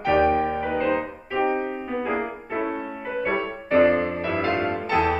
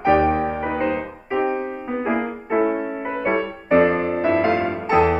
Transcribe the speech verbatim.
(no speech)